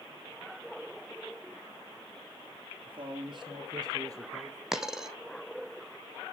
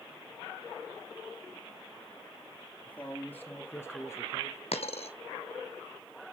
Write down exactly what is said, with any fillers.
The following small crystals are